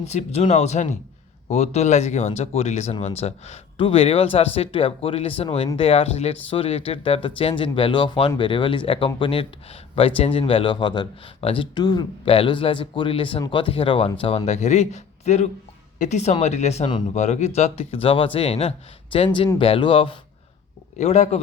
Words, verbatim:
Relationship जुन आउँछ नि हो त्यसलाई चाहिँ के भन्छ कोरिलेसन भन्छ। To variables are shed to have correlation when they are relate so related that the change in value of one variable is एक्कम्पनीड by change in value of other. भनेपछि टु भ्यालुजलाई चाहिँ कोरिलेसन कतिखेर भन्छ भन्दाखेरि तेरो यतिसम्म relation हुनु पऱ्यो कि जति जब चाहिँ होइन चेन्ज इन भ्यालु अफ एउटाको